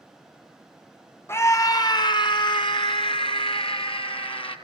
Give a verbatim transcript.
(no speech)